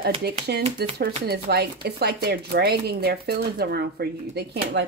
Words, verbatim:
addictions. This person is like, it's like they're dragging their feelings around for you. They can't let